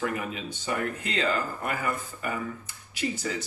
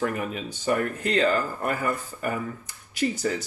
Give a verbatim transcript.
spring onions. So here I have um, cheated